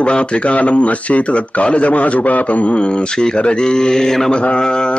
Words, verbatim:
త్రికాలం నశ్చేత తత్కాలజమాశుపాపం శ్రీహరయే నమః.